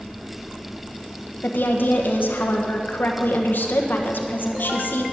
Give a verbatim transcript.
But the idea is, however, correctly understood by those present, she sees